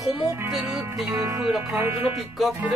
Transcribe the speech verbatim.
こもってるっていう風な感じのピックアップで